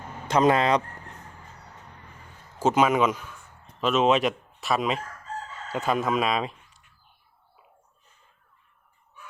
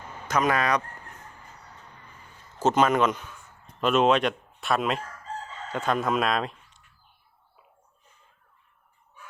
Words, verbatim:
ทำนาครับขุดมันก่อนเราดูว่าจะทันไหมจะทันทำนาไหม